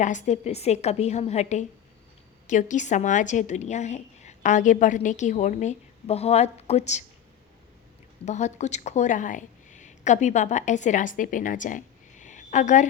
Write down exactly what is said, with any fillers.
रास्ते से कभी हम हटे, क्योंकि समाज है, दुनिया है, आगे बढ़ने की होड़ में बहुत कुछ बहुत कुछ खो रहा है। कभी बाबा ऐसे रास्ते पे ना जाएं। अगर